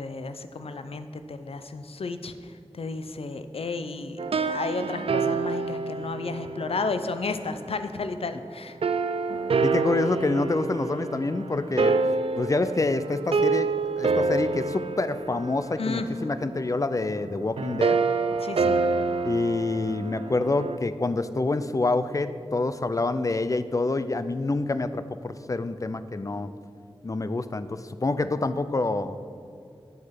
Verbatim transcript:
te hace como la mente, te le hace un switch, te dice, hey, hay otras cosas mágicas que no habías explorado y son estas, tal y tal y tal. Y qué curioso que no te gusten los zombies también, porque pues ya ves que está esta serie, esta serie que es súper famosa y que mm. muchísima gente vio, la de The Walking Dead. Sí, sí. Y me acuerdo que cuando estuvo en su auge, todos hablaban de ella y todo, y a mí nunca me atrapó por ser un tema que no, no me gusta. Entonces supongo que tú tampoco